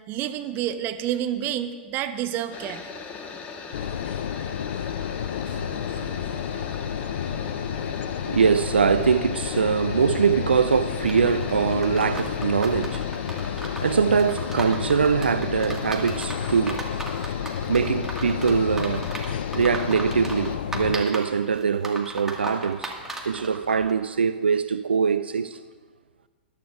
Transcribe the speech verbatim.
living be- like living being that deserve care. Yes, I think it's uh, mostly because of fear or lack of knowledge, and sometimes cultural habit, habits too, making people uh, react negatively when animals enter their homes or gardens instead of finding safe ways to coexist.